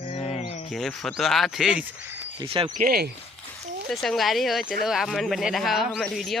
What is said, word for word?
के फोटो आ थे ये सब के तो संगवारी हो चलो आप मन बने रहा हमारे वीडियो।